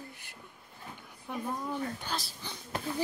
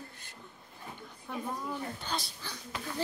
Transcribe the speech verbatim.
Come on.